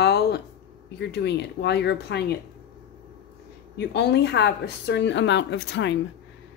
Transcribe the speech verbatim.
while you're doing it, while you're applying it. You only have a certain amount of time